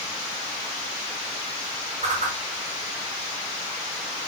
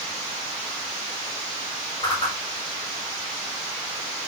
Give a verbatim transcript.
(no speech)